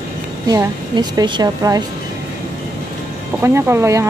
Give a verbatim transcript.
Ya, ini special price. Pokoknya kalau yang